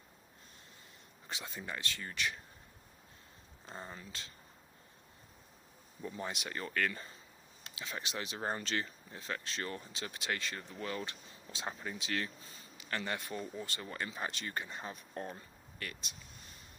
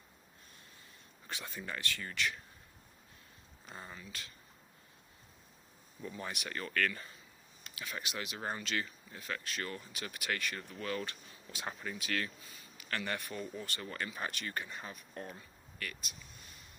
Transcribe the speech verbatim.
because I think that is huge. And what mindset you're in affects those around you. It affects your interpretation of the world, what's happening to you, and therefore also what impact you can have on it.